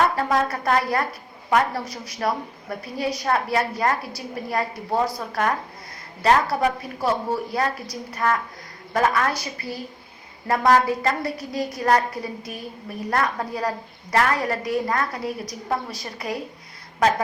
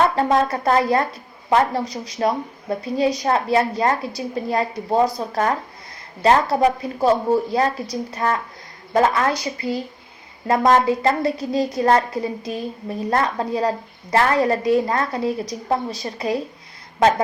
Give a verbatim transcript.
At namal kakaya pat nong sungsnong bapinye sya biang ya kijing penyat di bor sorkar da kabapin ko ngu ya kijing tha bala ai shapi nama detang de kini kilat kilenti mengila banyala da yala de na kani kijing pang wasirkai bat